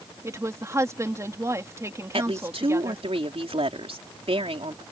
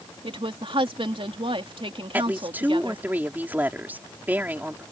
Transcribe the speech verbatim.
It was the husband and wife taking counsel together. At least two or three of these letters, bearing on